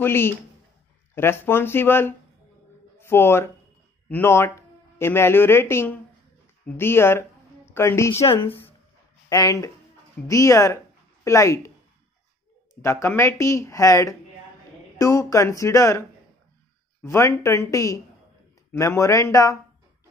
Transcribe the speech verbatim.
fully responsible for not ameliorating their conditions and their plight. The committee had to consider one hundred twenty memoranda